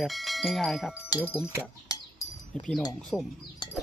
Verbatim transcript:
แบบง่ายๆครับเดี๋ยวผมจะให้พี่น้องส้ม